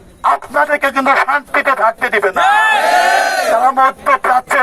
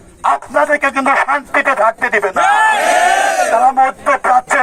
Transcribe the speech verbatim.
আপনাদেরকে কিন্তু শান্তিতে থাকতে দিবে না। তারা মধ্যপ্রাচ্যে